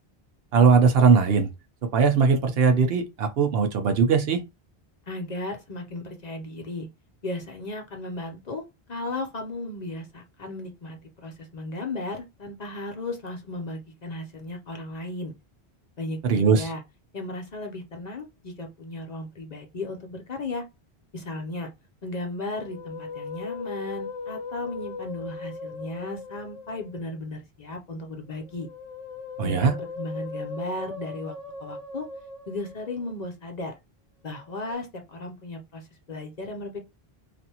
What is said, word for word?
Kalau ada saran lain, supaya semakin percaya diri, aku mau coba juga sih. Agar semakin percaya diri, biasanya akan membantu kalau kamu membiasakan menikmati proses menggambar tanpa harus langsung membagikan hasilnya ke orang lain. Banyak Serius. juga yang merasa lebih tenang jika punya ruang pribadi untuk berkarya. Misalnya, menggambar di tempat yang nyaman atau menyimpan dulu hasilnya sampai benar-benar siap untuk berbagi. Oh Melihat ya? perkembangan gambar dari waktu ke waktu juga sering membuat sadar bahwa setiap orang punya proses belajar yang berbeda.